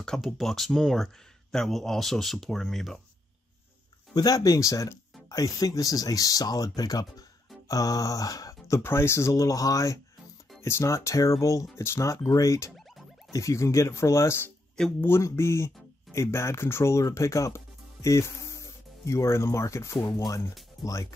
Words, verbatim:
a couple bucks more that will also support Amiibo. With that being said, I think this is a solid pickup. Uh, the price is a little high. It's not terrible. It's not great. If you can get it for less, it wouldn't be a bad controller to pick up if you are in the market for one like